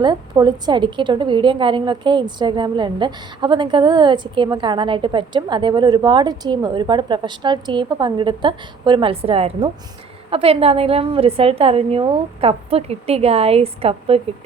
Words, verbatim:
പൊളിച്ചടുക്കിയിട്ടുണ്ട്. വീഡിയോയും കാര്യങ്ങളൊക്കെ ഇൻസ്റ്റാഗ്രാമിലുണ്ട്. അപ്പോൾ നിങ്ങൾക്കത് ചെക്ക് ചെയ്യുമ്പോൾ കാണാനായിട്ട് പറ്റും. അതേപോലെ ഒരുപാട് ടീം ഒരുപാട് പ്രൊഫഷണൽ ടീം പങ്കെടുത്ത ഒരു മത്സരമായിരുന്നു. അപ്പോൾ എന്താണെങ്കിലും റിസൾട്ട് അറിഞ്ഞു. കപ്പ് കിട്ടി ഗായ്സ്, കപ്പ് കിട്ടി.